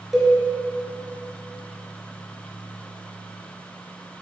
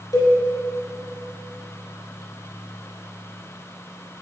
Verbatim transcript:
(no speech)